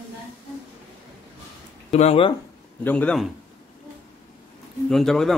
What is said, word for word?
Itu barang apa? Jom kedam. Jom capai kedam.